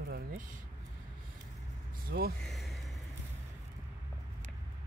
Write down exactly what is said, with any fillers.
Oder nicht? So.